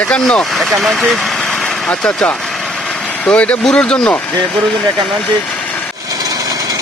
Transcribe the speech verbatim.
একান্ন একান্ন আনছি। আচ্ছা আচ্ছা, তো এটা বুড়োর জন্য? হ্যাঁ বুড়োর জন্য একান্ন আনছি।